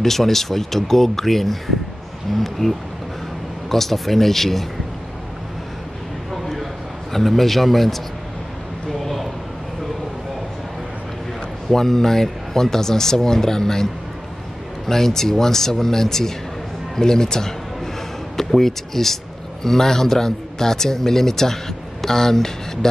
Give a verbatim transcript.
This one is for you to go green. Cost of energy. And the measurement one nine one thousand seven hundred nine ninety one seven ninety millimeter. Weight is nine hundred thirteen millimeter, and